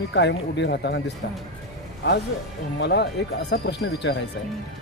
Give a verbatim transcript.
कायम उभी राहताना दिसता. आज मला एक असा प्रश्न विचारायचा आहे